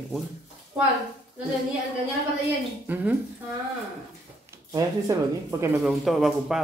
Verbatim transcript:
¿Cuál? ¿Lo tenía, tenía la pantalla allí? Uh-huh. Ah. ¿Voy a decírselo aquí? Porque me preguntó, va ocupado.